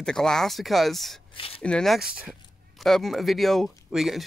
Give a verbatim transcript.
the glass because in the next um, video we get into